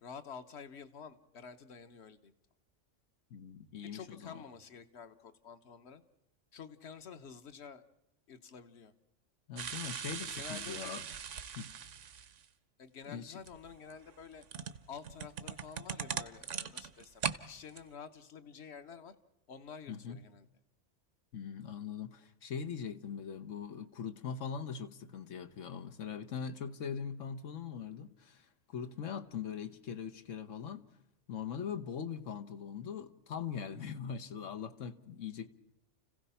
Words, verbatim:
rahat altı ay bir yıl falan garanti dayanıyor öyle diyeyim. Hmm, Ve iyiymiş çok o zaman. yıkanmaması gerekiyor abi kot pantolonların. Çok yıkanırsa da hızlıca yırtılabiliyor. Ha, değil mi? Şey de sıkıntı Genelde ya. e, genelde Neyse. zaten onların genelde böyle alt tarafları falan var ya böyle e, nasıl desem. İşlerinin rahat yırtılabileceği yerler var. Onlar Hı yırtıyor hı. genelde. Hmm, anladım. Şey diyecektim bir de bu kurutma falan da çok sıkıntı yapıyor. Mesela bir tane çok sevdiğim bir pantolonum vardı. Kurutmaya attım böyle iki kere üç kere falan. Normalde böyle bol bir pantolondu. Tam gelmeye başladı. Allah'tan iyice